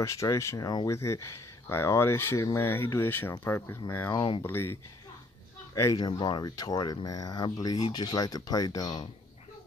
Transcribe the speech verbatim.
frustration on with it. Like, all this shit, man, he do this shit on purpose, man. I don't believe Adrian Broner retarded, man. I believe he just like to play dumb.